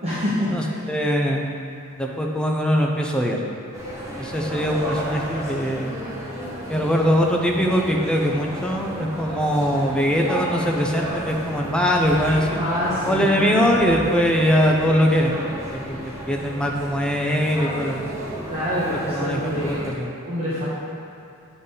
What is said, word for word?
No sé, después como que uno lo empieza a odiar. Ese sería un personaje que, que recuerdo otro típico que creo que mucho es como Vegeta cuando se presenta, que es como el malo, y bueno, así, como el enemigo y después ya todos lo quieren. Porque Vegeta es más como él y todo lo que es como un ejemplo perfecto.